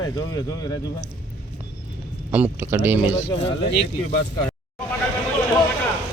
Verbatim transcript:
અમુક ટકા ડેમેજ